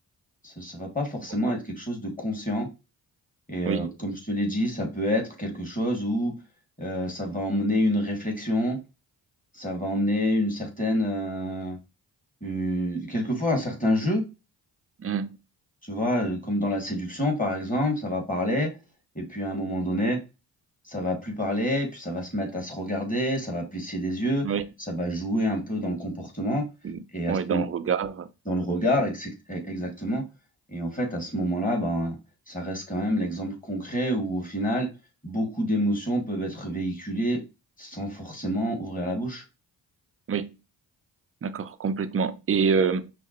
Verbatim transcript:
Ça ça va pas forcément être quelque chose de conscient et heu, Oui, comme je te l'ai dit, ça peut être quelque chose où, heu, ça va emmener une réflexion, ça va emmener une certaine, heu, u quelquefois un certain jeu. mmh, Tu vois? Heu, comme dans la séduction, par exemple, ça va parler et puis à un moment donné, ça va plus parler, puis ça va se mettre à se regarder, ça va plisser des yeux, oui, ça va jouer un peu dans le comportement mmh, et à ce oui, dans le moment regard, dans le regard ex e exactement et en fait, à ce moment-là, ben, ça reste quand même l'exemple concret où au final, beaucoup d'émotions peuvent être véhiculées sans forcément ouvrir la bouche. oui, d'accord, complètement et heu